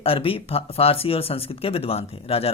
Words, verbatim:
अरबी, फारसी और संस्कृत के विद्वान थे। राजा